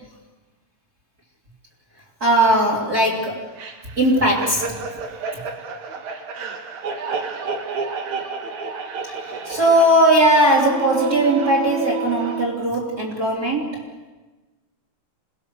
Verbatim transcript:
uh, like impacts. So yeah, as a positive impact is economical growth, employment,